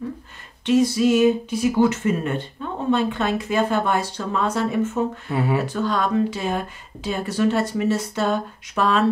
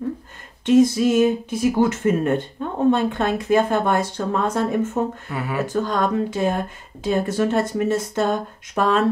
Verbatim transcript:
die sie, die sie gut findet, ja, um einen kleinen Querverweis zur Masernimpfung mhm. äh, zu haben. Der, der Gesundheitsminister Spahn